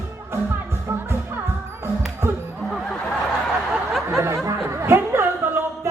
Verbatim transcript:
เป็นอะไรได้